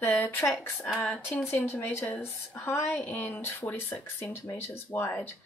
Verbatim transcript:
The tracks are ten centimetres high and forty-six centimetres wide.